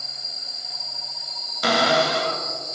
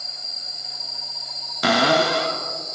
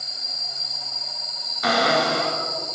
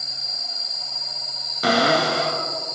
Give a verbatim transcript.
(no speech)